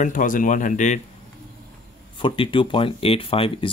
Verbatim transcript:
one thousand one hundred forty-two point eight five is